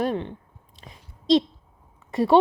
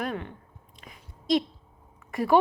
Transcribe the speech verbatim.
음, it 그거